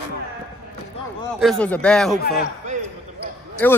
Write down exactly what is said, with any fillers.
This was a bad hoop, folks. It was